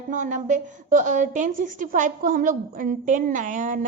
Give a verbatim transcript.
नौ नब्बे, तो tan sixty five को हम लोग टेन